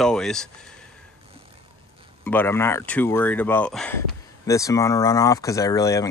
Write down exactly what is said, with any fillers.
always. But I'm not too worried about this amount of runoff because I really haven't